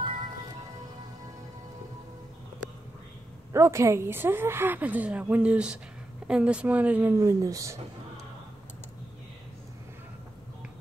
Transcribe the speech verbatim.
Okay, so what happens is that Windows, and this one is in Windows.